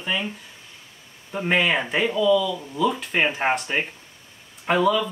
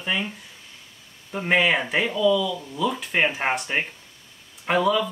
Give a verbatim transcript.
thing. But man, they all looked fantastic. I love